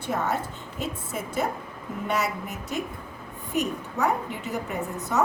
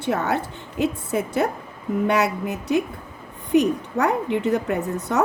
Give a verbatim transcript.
charge, it set a magnetic field. Why? Due to the presence of